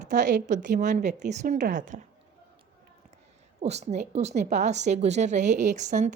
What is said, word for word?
था एक बुद्धिमान व्यक्ति सुन रहा था। उसने उसने पास से गुजर रहे एक संत